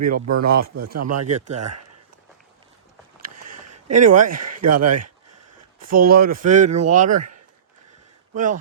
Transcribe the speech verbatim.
It'll burn off by the time I get there. Anyway, got a full load of food and water. Well,